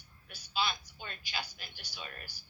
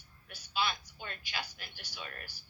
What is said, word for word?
response or adjustment disorders,